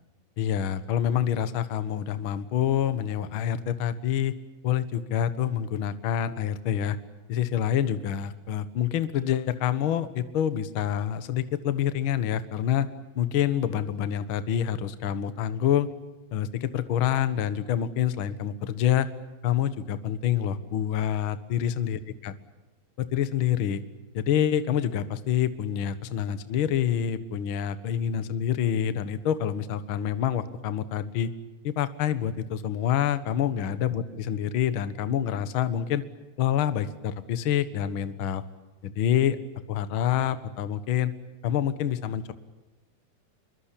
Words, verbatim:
Iya, kalau memang dirasa kamu udah mampu menyewa A R T tadi, boleh juga tuh menggunakan A R T ya. Di sisi lain juga, eee, mungkin kerja kamu itu bisa sedikit lebih ringan ya, karena mungkin beban-beban yang tadi harus kamu tanggung, eee, sedikit berkurang dan juga mungkin selain kamu kerja, kamu juga penting loh buat diri sendiri, Kak. Buat diri sendiri. Jadi kamu juga pasti punya kesenangan sendiri, punya keinginan sendiri, dan itu kalau misalkan memang waktu kamu tadi dipakai buat itu semua, kamu nggak ada buat diri sendiri dan kamu ngerasa mungkin lelah baik secara fisik dan mental. Jadi aku harap atau mungkin kamu mungkin bisa mencoba